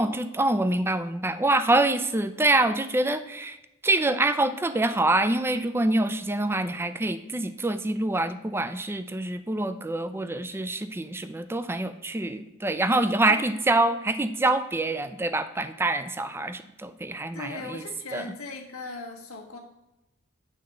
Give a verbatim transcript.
哦，就哦，我明白，我明白，哇，好有意思。对啊，我就觉得这个爱好特别好啊，因为如果你有时间的话，你还可以自己做记录啊，就不管是就是部落格或者是视频什么的都很有趣。对，然后以后还可以教，还可以教别人，对吧？不管是大人小孩儿什么都可以，还蛮对，有意我是觉得思的。这一个手工